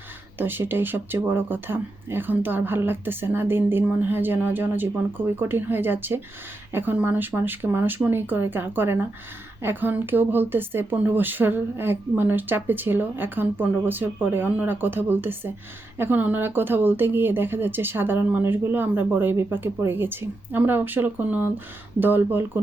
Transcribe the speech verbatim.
তো সেটাই সবচেয়ে বড় কথা। এখন তো আর ভালো লাগতেছে না, দিন দিন মনে হয় যেন জনজীবন খুবই কঠিন হয়ে যাচ্ছে। এখন মানুষ মানুষকে মানুষ মনেই করে করে না। এখন কেউ বলতেছে পনেরো বছর এক মানুষ চাপে ছিল, এখন পনেরো বছর পরে অন্যরা কথা বলতেছে। এখন অন্যরা কথা বলতে গিয়ে দেখা যাচ্ছে সাধারণ মানুষগুলো আমরা বড়ই বিপাকে পড়ে গেছি। আমরা অবশ্য কোনো দল বল